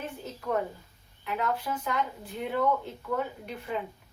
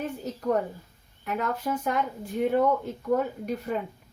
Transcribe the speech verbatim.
is equal and options are zero, equal, different.